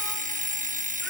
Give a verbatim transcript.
(no speech)